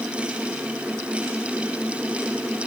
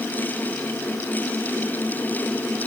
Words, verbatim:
(no speech)